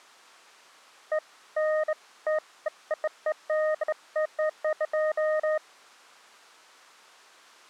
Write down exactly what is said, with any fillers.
(no speech)